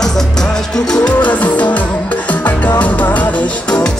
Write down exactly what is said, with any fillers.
Paz pro coração, acalmar as forças.